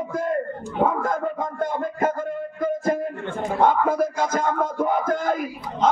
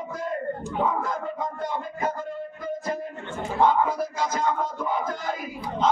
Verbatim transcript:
অপেক্ষা করে ওয়েট করেছেন। আপনাদের কাছে আমরা দোয়া চাই।